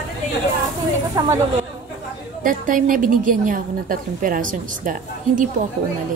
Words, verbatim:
Hindi ko siya malulog. That time na binigyan niya ako ng tatlong pirasong isda, hindi po ako umalis.